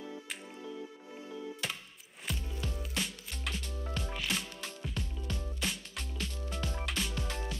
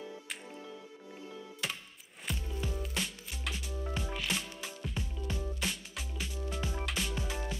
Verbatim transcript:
(no speech)